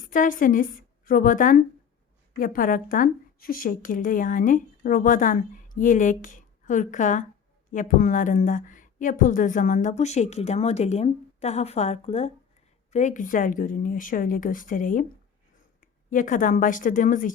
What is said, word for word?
İsterseniz robadan yaparaktan şu şekilde, yani robadan yelek, hırka yapımlarında yapıldığı zaman da bu şekilde modelim daha farklı ve güzel görünüyor. Şöyle göstereyim. Yakadan başladığımız için